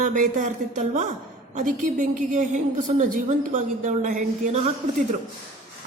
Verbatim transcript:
ಬೇಯ್ತಾ ಇರ್ತಿತ್ತಲ್ವಾ, ಅದಕ್ಕೆ ಬೆಂಕಿಗೆ ಹೆಂಗಸನ್ನ ಜೀವಂತವಾಗಿದ್ದವಳನ್ನ ಹೆಂಡತಿಯನ್ನು ಹಾಕ್ಬಿಡ್ತಿದ್ರು.